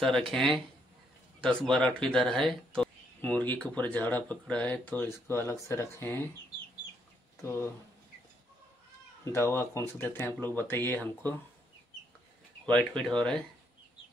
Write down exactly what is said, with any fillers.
कुत्ता रखे हैं, दस बारह ठो इधर है। तो मुर्गी के ऊपर झाड़ा पकड़ा है तो इसको अलग से रखे हैं। तो दवा कौन सा देते हैं आप लोग बताइए हमको। वाइट वाइट हो रहा है।